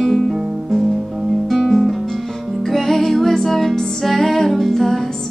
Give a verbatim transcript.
The grey wizard said with us